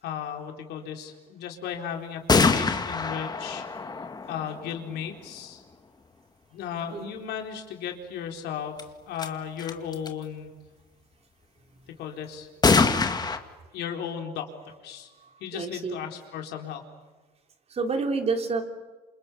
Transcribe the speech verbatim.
uh, what they call this, just by having a place in which uh, guildmates, uh, you manage to get yourself uh, your own, they call this, your own doctors. You I just need to see. ask for some help. So by the way, does that